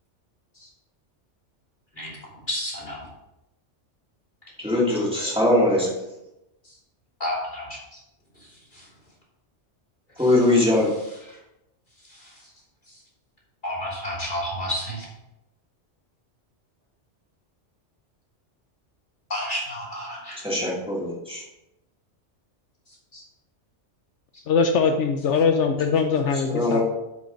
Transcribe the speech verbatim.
عليكم السلام. درود درود. سلام علیکم. خوبی روی جان؟ آمد من شما خوب هستی؟ تشکر داداش. داداش خواهدی زهرا جان، پدرام جان، همه